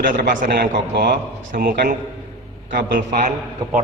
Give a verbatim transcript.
Sudah terpasang dengan kokoh, sambungkan kabel fan ke port